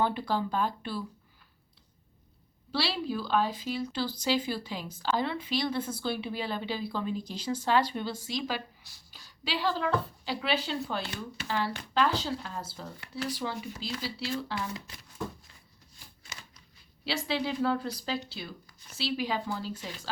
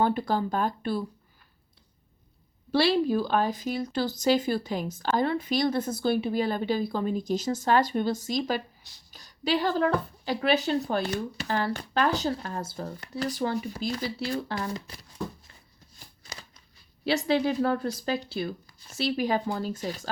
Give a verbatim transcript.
want to come back to blame you, I feel, to say few things. I don't feel this is going to be a lovey-dovey communication such, we will see, but they have a lot of aggression for you and passion as well. They just want to be with you, and yes, they did not respect you. See, we have morning six.